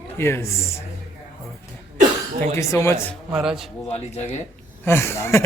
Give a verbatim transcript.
Yes, thank you so much Maharaj. वो वाली जगह